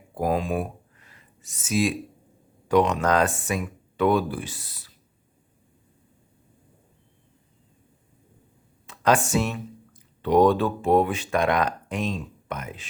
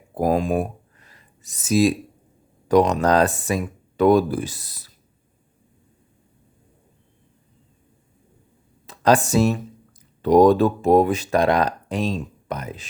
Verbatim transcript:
como se tornassem todos. Assim, todo o povo estará em paz.